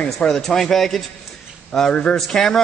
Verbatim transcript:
As part of the towing package, uh, reverse camera.